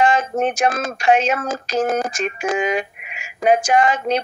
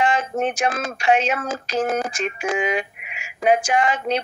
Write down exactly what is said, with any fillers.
चाग्निजं भयं किंचित् न चाग्नि